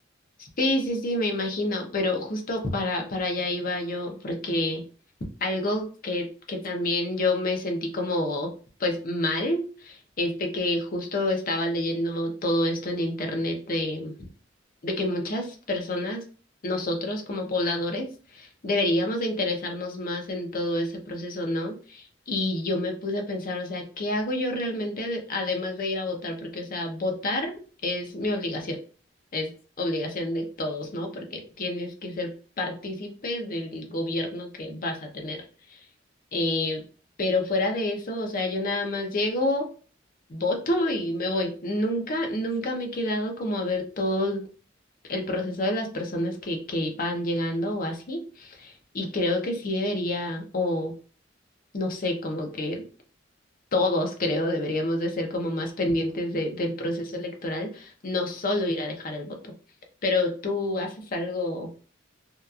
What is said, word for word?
Sí, sí, sí, me imagino, pero justo para, para allá iba yo, porque algo que, que también yo me sentí como, pues mal, este que justo estaba leyendo todo esto en internet de, de que muchas personas, nosotros como pobladores, deberíamos de interesarnos más en todo ese proceso, ¿no? Y yo me puse a pensar, o sea, ¿qué hago yo realmente además de ir a votar? Porque, o sea, votar es mi obligación, es obligación de todos, ¿no? Porque tienes que ser partícipe del gobierno que vas a tener. Eh, pero fuera de eso, o sea, yo nada más llego, voto y me voy. Nunca, nunca me he quedado como a ver todo el proceso de las personas que, que van llegando o así. Y creo que sí debería, o no sé, como que todos creo deberíamos de ser como más pendientes de- del proceso electoral, no solo ir a dejar el voto. Pero tú haces algo,